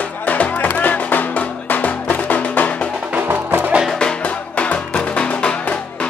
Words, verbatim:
(no speech)